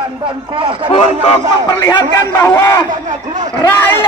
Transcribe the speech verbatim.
untuk memperlihatkan bahwa rakyat